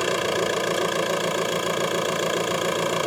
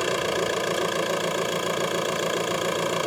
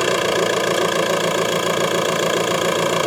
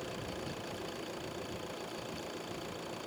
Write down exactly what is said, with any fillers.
(no speech)